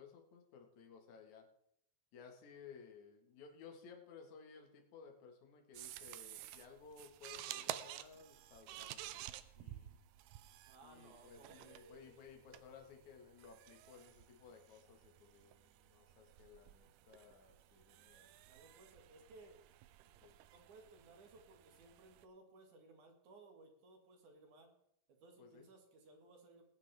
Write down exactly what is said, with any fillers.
eso, pues, pero te digo, o sea, ya, ya sí, yo, yo siempre soy el tipo de persona que dice, si algo puede salir, salga. Ah, y, no, pues, y, pues, y, pues, y pues ahora sí que lo aplico en ese tipo de cosas y pues digo, no, o sea, es que la neta, sí, claro, pues, es que no puedes pensar eso porque siempre en todo puede salir mal, todo, güey, todo puede salir mal. Entonces pues si sí. piensas que si algo va a salir